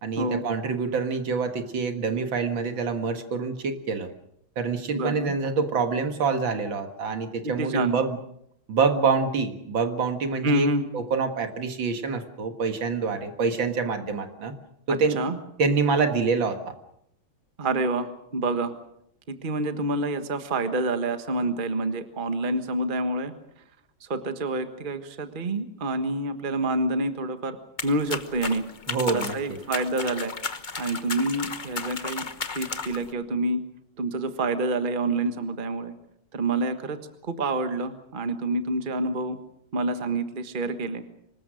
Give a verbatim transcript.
आणि त्या हो, हो. कॉन्ट्रिब्युटरनी जेव्हा त्याची एक डमी फाईलमध्ये त्याला मर्ज करून चेक केलं, तर निश्चितपणे बरोबर. त्यांचा तो प्रॉब्लेम सॉल्व्ह झालेला होता आणि किती त्याच्यामुळे छान. बग बग बाउंटी बग बाउंटी म्हणजे हं, एक हं. टोकन ऑफ ॲप्रिशिएशन असतो पैशांद्वारे पैशांच्या माध्यमातनं. तो त्यां अच्छा. त्यांनी मला दिलेला होता. अरे वाह! बघा, किती म्हणजे तुम्हाला याचा फायदा झालाय असं म्हणता येईल. म्हणजे ऑनलाईन समुदायामुळे स्वतःच्या वैयक्तिक आयुष्यातही आणि आपल्याला मानधनही थोडंफार मिळू शकतं याने. हो, तर असा एक नक्कीच. फायदा झालाय आणि तुम्ही ह्या ज्या काही टिप्स दिल्या किंवा तुम्ही तुमचा जो फायदा झालाय ऑनलाईन समुदायामुळे, तर मला हे खरंच खूप आवडलं आणि तुम्ही तुमचे अनुभव मला सांगितले, शेअर केले.